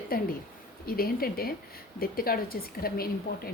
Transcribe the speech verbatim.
అండి ఇదేంటంటే death card వచ్చేసి ఇక్కడ మెయిన్ ఇంపార్టెంట్.